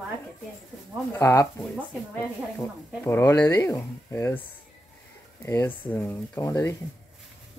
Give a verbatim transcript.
Ah, pues. Por, por hoy le digo. Es, es, ¿cómo le dije?